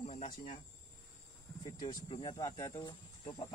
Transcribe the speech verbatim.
dokumentasinya video sebelumnya tuh ada tuh tuh